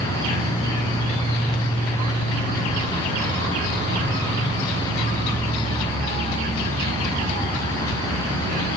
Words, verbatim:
(no speech)